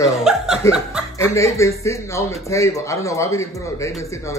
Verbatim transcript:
And they've been sitting on the table. I don't know why we didn't put them up. They've been sitting on the